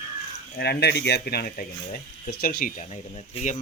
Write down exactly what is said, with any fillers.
രണ്ടടി ഗ്യാപ്പിനാണ് ഇട്ടേക്കുന്നത്. ക്രിസ്റ്റൽ ഷീറ്റാണ് ഇടുന്നത്. Three M